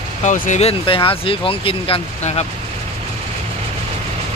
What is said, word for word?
เข้าเซเว่นไปหาซื้อของกินกันนะครับ